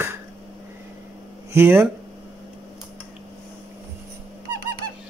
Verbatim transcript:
Here